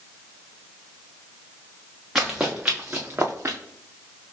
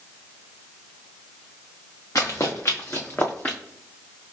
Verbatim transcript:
(no speech)